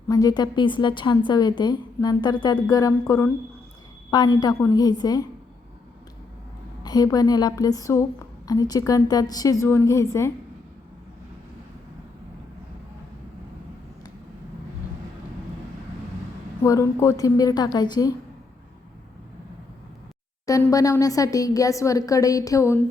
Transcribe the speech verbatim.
म्हणजे त्या पीसला छान चव येते. नंतर त्यात गरम करून पाणी टाकून घ्यायचे. हे बनेल आपले सूप आणि चिकन त्यात शिजवून घ्यायचे. वरून कोथिंबीर टाकायची. मटण बनवण्यासाठी गॅसवर कढई ठेवून